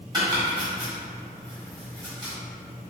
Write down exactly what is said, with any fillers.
(no speech)